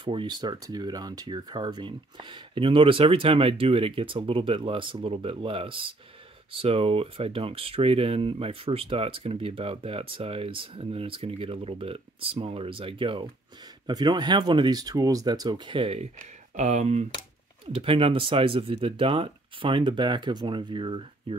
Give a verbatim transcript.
before you start to do it onto your carving. And you'll notice every time I do it, it gets a little bit less, a little bit less. So if I dunk straight in, my first dot's going to be about that size, and then it's going to get a little bit smaller as I go. Now, if you don't have one of these tools, that's okay. Um, depending on the size of the, the dot, find the back of one of your, your